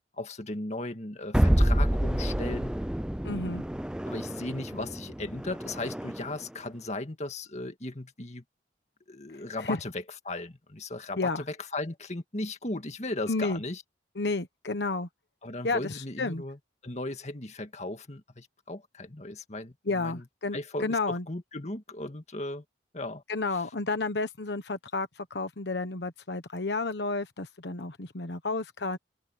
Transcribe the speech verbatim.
auf so den neuen, äh, Vertrag umstellen. Mhm. Aber ich sehe nicht, was sich ändert. Das heißt nur: „Ja, es kann sein, dass, äh, irgendwie, äh, Rabatte wegfallen.“ Und ich sage: „Rabatte Ja. wegfallen klingt nicht gut. Ich will das gar Ne, nicht.“ ne, genau. Aber dann Ja, wollen das sie mir immer stimmt. nur 'n neues Handy verkaufen, aber ich brauche kein neues. Mein Ja, mein gen iPhone ist genau. doch gut genug und, äh, ja. Genau. Und dann am besten so 'n Vertrag verkaufen, der dann über zwei, drei Jahre läuft, dass du dann auch nicht mehr da raus kann